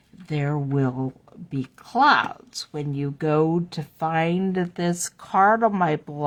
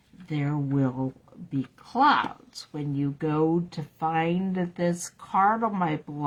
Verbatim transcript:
there will be clouds. When you go to find this card on my blog,